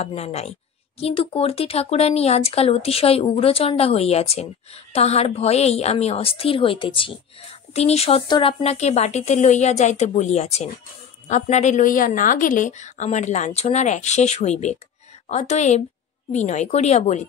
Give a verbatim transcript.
ভাবনা নাই। কিন্তু কর্ত্রী ঠাকুরানী আজকাল অতিশয় উগ্রচণ্ডা হইয়াছেন, তাহার ভয়েই আমি অস্থির হইতেছি। তিনি সত্বর আপনাকে বাটিতে লইয়া যাইতে বলিয়াছেন। আপনারে লইয়া না গেলে আমার লাঞ্ছনার একশেষ হইবেক। অতএব বিনয় করিয়া বলিতেছি,